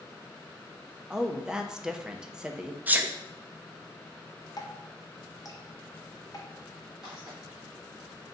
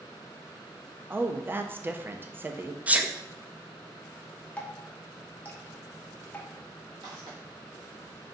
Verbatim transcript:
"Oh, that's different," said the